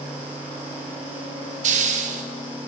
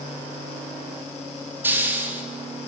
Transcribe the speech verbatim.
(no speech)